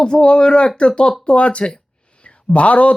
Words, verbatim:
প্রভাবেরও একটা তত্ত্ব আছে। ভারত